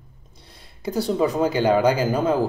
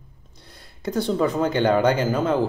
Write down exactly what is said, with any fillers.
Que este es un perfume que la verdad que no me gustó